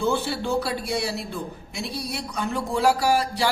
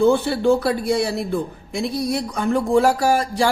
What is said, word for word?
दो से दो कट गया यानी दो, यानी कि ये हम लोग गोला का